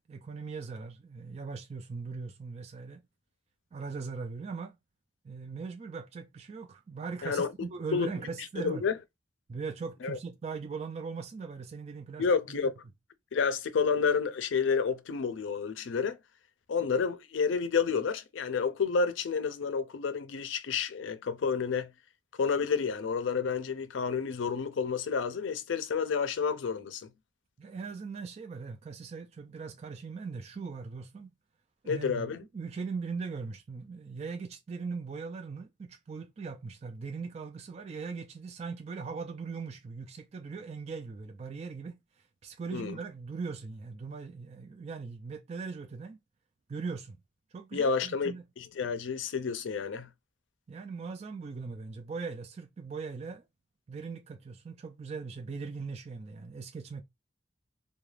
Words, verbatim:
ekonomiye zarar. E, yavaşlıyorsun, duruyorsun vesaire. Araca zarar veriyor ama e, mecbur yapacak bir şey yok. Bari Yani o kasisleri, bu öldüren kasisleri var. Böyle çok evet. Tümsek dağ gibi olanlar olmasın da bari senin dediğin plastik. Yok yok. Plastik olanların şeyleri optimum oluyor o ölçüleri. Onları yere vidalıyorlar. Yani okullar için en azından okulların giriş çıkış e, kapı önüne konabilir yani. Oralara bence bir kanuni zorunluluk olması lazım. E, ister istemez yavaşlamak zorundasın. En azından şey var. Yani kasise çok biraz karşıyım ben de. Şu var dostum. Nedir ee, abi? Ülkenin birinde görmüştüm. Yaya geçitlerinin boyalarını üç boyutlu yapmışlar. Derinlik algısı var. Yaya geçidi sanki böyle havada duruyormuş gibi. Yüksekte duruyor. Engel gibi böyle. Bariyer gibi. Psikolojik hmm. olarak duruyorsun yani. Durma, yani metrelerce öteden görüyorsun. Çok bir yavaşlama bir ihtiyacı hissediyorsun yani. Yani muazzam bir uygulama bence. Boyayla, sırf bir boyayla derinlik katıyorsun. Çok güzel bir şey. Belirginleşiyor hem de yani. Es geçmek